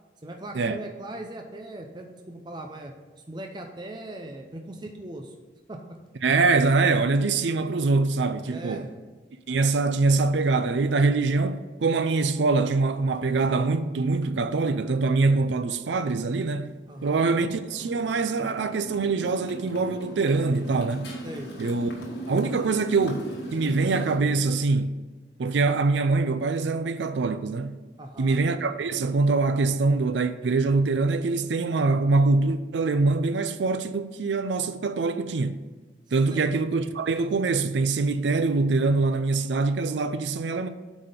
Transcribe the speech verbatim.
Você vai falar que é. o moleclais é até, até, desculpa falar, mas esse moleque é até preconceituoso. É, é, olha de cima para os outros, sabe? Tipo, é. tinha, essa, tinha essa pegada ali da religião. Como a minha escola tinha uma, uma pegada muito, muito católica, tanto a minha quanto a dos padres ali, né? Uhum. Provavelmente eles tinham mais a, a questão religiosa ali que envolve o luterano e tal, né? Eu, a única coisa que, eu, que me vem à cabeça, assim, porque a, a minha mãe e meu pai, eles eram bem católicos, né? Que me vem à cabeça quanto à questão do, da igreja luterana é que eles têm uma, uma cultura alemã bem mais forte do que a nossa do católico tinha. Tanto que é aquilo que eu te falei no começo, tem cemitério luterano lá na minha cidade que as lápides são em alemão.